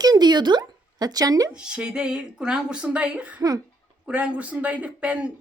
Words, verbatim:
gün diyordun Hatice annem? Şeyde Kur'an kursundayız. Hı. Kur'an kursundaydık. Ben